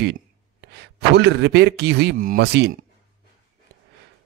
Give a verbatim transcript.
full repair की हुई machine